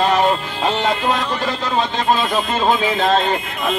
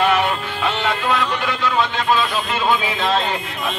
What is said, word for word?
আল্লাহ তোমার কুদরতের মধ্যে কোনো শক্তির কমি নাই।